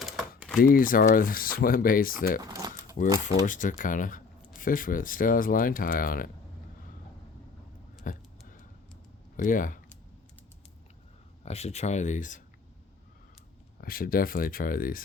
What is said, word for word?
these are the swim baits that we were forced to kind of fish with. It still has line tie on it. But yeah, I should try these. I should definitely try these.